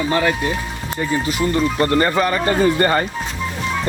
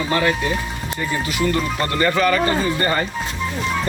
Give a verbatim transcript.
মারাইতে সে কিন্তু সুন্দর উৎপাদন। এরপর আর একটা জিনিস দেখাই,